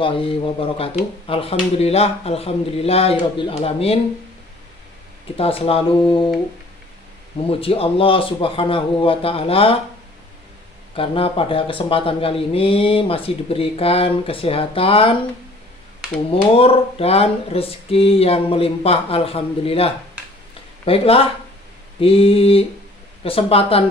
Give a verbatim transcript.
Wabarakatuh. Alhamdulillah, alhamdulillahirabbil alamin. Kita selalu memuji Allah Subhanahu wa taala karena pada kesempatan kali ini masih diberikan kesehatan, umur dan rezeki yang melimpah. Alhamdulillah. Baiklah, di kesempatan